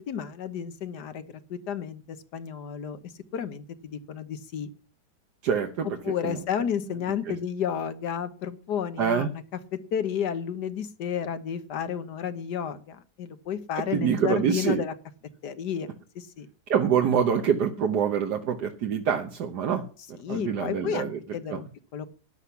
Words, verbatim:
settimana di insegnare gratuitamente spagnolo e sicuramente ti dicono di sì. Certo, perché Oppure se è un comunque anche insegnante ques di yoga, proponi a Eh? una caffetteria il lunedì sera devi fare un ora di yoga e lo puoi E fare ti nel dicono di giardino sì. della caffetteria. Sì, sì. Che è un buon modo anche per promuovere la propria attività insomma, no, al Sì, di là poi del puoi anche del chiedere un no? piccolo